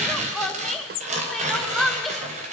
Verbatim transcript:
Don't love me. They don't love me.